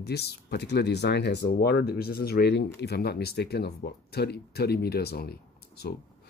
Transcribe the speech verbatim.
This particular design has a water resistance rating, if I'm not mistaken, of about thirty meters only. So